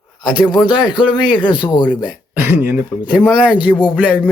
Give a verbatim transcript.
А ти пам'ятаєш, коли ми їхали з свого грибе? Ні, не пам'ятаю. Ти маленький був, блядь.